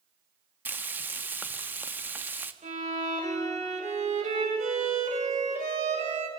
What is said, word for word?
(no speech)